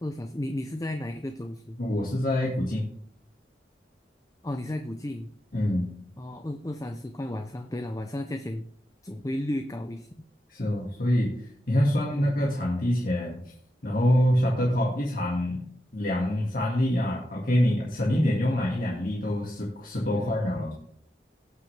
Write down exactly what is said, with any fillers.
二三四，你你是在哪一个州属？我是在古晋。哦，你在古晋。嗯。哦，二二三十块晚上，对了，晚上价钱总会略高一些。是哦，所以你看算那个场地钱，然后 shuttlecock 一场两三粒啊 ，OK， 你省一点就买一两粒都十十多块了。